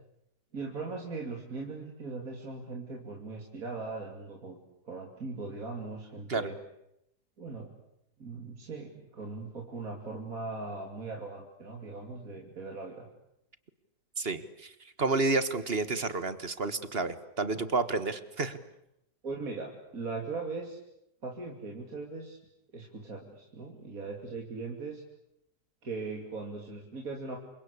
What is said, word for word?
Y el problema es que los clientes que tienes veces son gente pues muy aspirada, del mundo corporativo, digamos, Claro, gente, bueno, mm, sí, con un poco una forma muy arrogante, ¿no? Digamos, de, de ver la vida. sí. ¿Cómo lidias con clientes arrogantes? ¿Cuál es tu clave? Tal vez yo pueda aprender. Pues mira, la clave es paciencia y muchas veces escucharlas, ¿no? Y a veces hay clientes que cuando se lo explicas de una